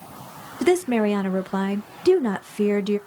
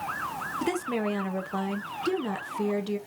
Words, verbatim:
To this Mariana replied, "Do not fear, dear